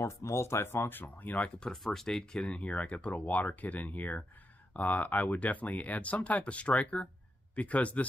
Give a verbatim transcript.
more multifunctional. You know, I could put a first aid kit in here. I could put a water kit in here. Uh, I would definitely add some type of striker, because this